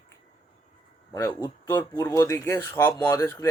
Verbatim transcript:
মানে উত্তর পূর্ব দিকে সব মহাদেশগুলি